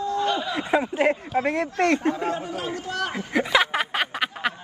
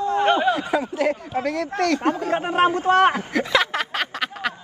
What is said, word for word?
Rambutnya, tapi ngiping. Kamu tinggalkan rambut, Wak.